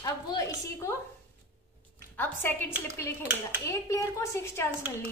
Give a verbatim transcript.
अब वो इसी को अब सेकंड स्लिप के लिए खेलेगा। एक प्लेयर को सिक्स चांस मिलनी